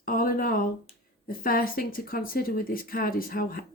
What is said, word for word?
All in all, the first thing to consider with this card is how